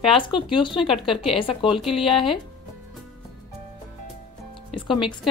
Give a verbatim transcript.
प्याज को क्यूब्स में कट करके ऐसा खोल के लिया है। इसको मिक्स कर